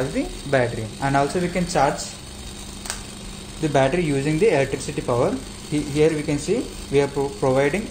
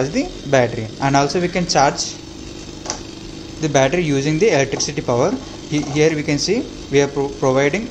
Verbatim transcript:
the battery, and also we can charge the battery using the electricity power. Here we can see we are pro providing